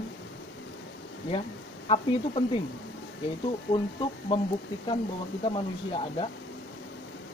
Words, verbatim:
Ya, api itu penting, yaitu untuk membuktikan bahwa kita manusia ada,